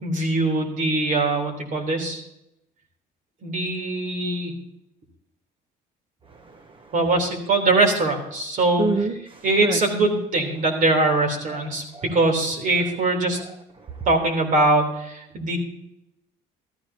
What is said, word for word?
view the uh, what do you call this, the what was it called, the restaurants. So Mm-hmm. i- it's a Correct. good thing that there are restaurants, because if we're just talking about the